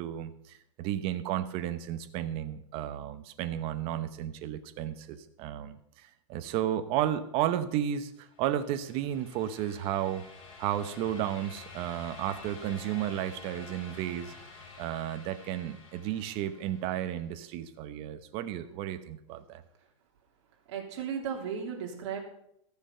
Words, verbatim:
to regain confidence in spending, um, spending on non-essential expenses. Um, and so all all of these all of this reinforces how how slowdowns uh, after consumer lifestyles in ways uh, that can reshape entire industries for years. What do you what do you think about that? Actually, the way you describe